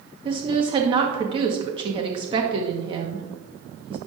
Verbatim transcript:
This news had not produced what she had expected in him.